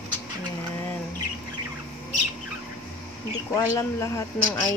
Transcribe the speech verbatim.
Ayan. Hindi ko alam lahat ng